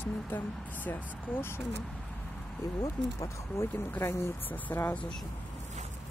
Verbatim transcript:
Там вся скошена. И вот мы подходим к границе сразу же.